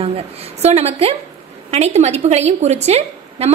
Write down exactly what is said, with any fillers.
so நமக்கு அனைத்து மதிப்புகளையும் குறிச்சு